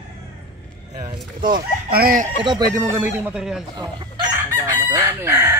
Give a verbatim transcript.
Ayan. Ito, ay, ito pwede mo gamitin materials to. Ano yan?